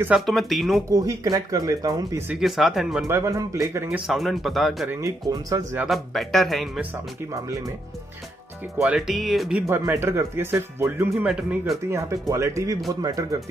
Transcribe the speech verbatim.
के साथ तो मैं तीनों को ही कनेक्ट कर लेता हूँ पीसी के साथ एंड वन बाय वन हम प्ले करेंगे साउंड एंड पता करेंगे कौन सा ज्यादा बेटर है इनमें साउंड के मामले में। क्वालिटी भी मैटर करती है, सिर्फ वॉल्यूम ही मैटर नहीं करती, यहाँ पे क्वालिटी भी बहुत मैटर करती है।